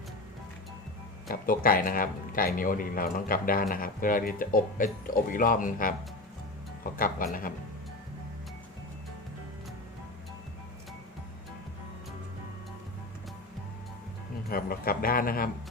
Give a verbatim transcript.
กลับตัวไก่นะครับไก่นีโอนิกเราต้องกลับด้านนะครับเพื่อที่จะอบอบอีกรอบนึงครับขอกลับก่อนนะครับนะครับเรากลับด้านนะครับ